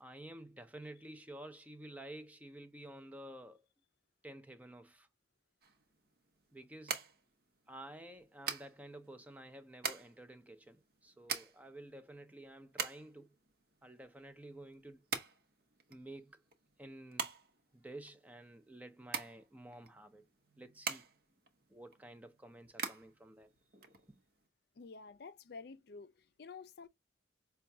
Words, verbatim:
I am definitely sure she will like she will be on the tenth heaven of, because I am that kind of person. I have never entered in kitchen, so I will definitely. I'm trying to. I'll definitely going to make in dish and let my mom have it. Let's see what kind of comments are coming from that. Yeah, that's very true. You know, some